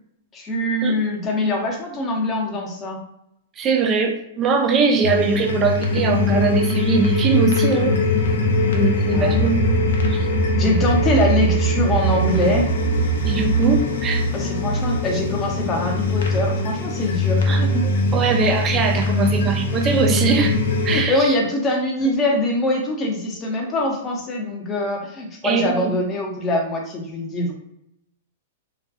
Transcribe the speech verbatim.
Tu Mmh. t'améliores vachement ton anglais en faisant ça. C'est vrai. Moi, en vrai, j'ai amélioré mon anglais en regardant des séries et des films aussi, hein. C'est c'est vachement bien. J'ai tenté la lecture en anglais. Et du coup, C'est franchement, j'ai commencé par Harry Potter. Franchement, c'est dur. ouais, mais après, t'as commencé par Harry Potter aussi. Et oui, il y a tout un univers des mots et tout qui n'existe même pas en français. Donc, euh, je crois que j'ai Et abandonné au bout de la moitié du livre.